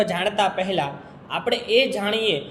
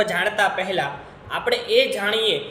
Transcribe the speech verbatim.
જાણતા પહેલાં આપણે એ જાણીએ